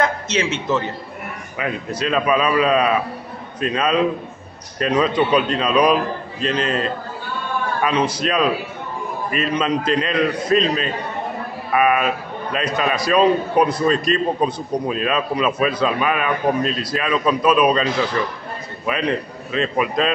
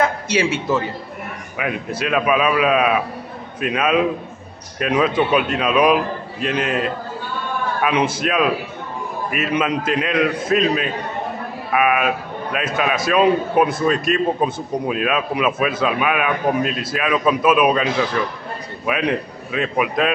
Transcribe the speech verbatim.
y en victoria. Bueno, esa es la palabra final que nuestro coordinador viene a anunciar y mantener firme a la instalación con su equipo, con su comunidad, con la Fuerza Armada, con milicianos, con toda organización. Bueno, reporter